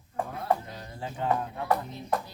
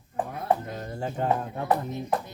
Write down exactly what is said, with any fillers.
แล้วก็ครับ